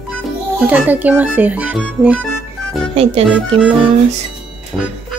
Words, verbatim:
いただきますよね。はい、いただきます。